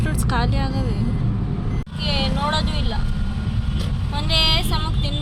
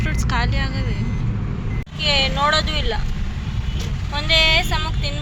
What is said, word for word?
fruits ಖಾಲಿ ಆಗದೆ ನೋಡೋದು ಇಲ್ಲ ಒಂದೇ ಸಮಕ್ಕೆ ತಿನ್